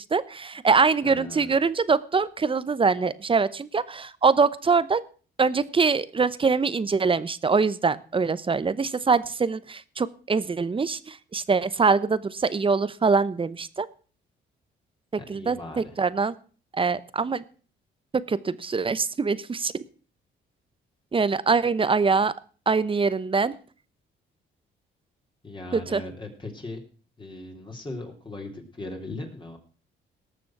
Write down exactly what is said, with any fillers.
E, aynı görüntüyü Hıı. görünce doktor kırıldı zannetmiş. Evet, çünkü o doktor da önceki röntgenimi incelemişti. O yüzden öyle söyledi. İşte, "Sadece senin çok ezilmiş, işte, sargıda dursa iyi olur." falan demişti. Bu Ha, iyi şekilde bari. tekrardan Evet ama çok kötü bir süreçti benim için. Yani aynı ayağı, aynı yerinden Yani, Kötü. evet. E, peki, iii, nasıl okula gidip gelebildin mi o